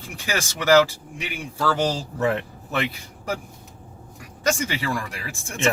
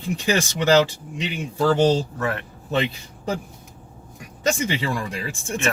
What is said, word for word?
can kiss without needing verbal, right? Like, but that's neither here nor there. It's it's yeah.